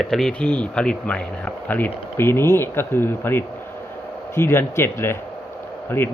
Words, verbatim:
แบตเตอรี่ที่ผลิตใหม่นะครับผลิตปีนี้ก็คือผลิตที่เดือนเจ็ดเลยผลิต